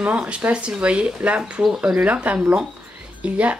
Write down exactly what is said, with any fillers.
Je sais pas si vous voyez là pour euh, le lanterne blanc, il y a